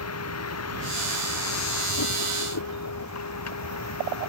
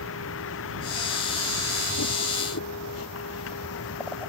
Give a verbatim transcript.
(no speech)